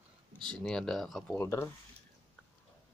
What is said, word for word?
Di sini ada cup holder.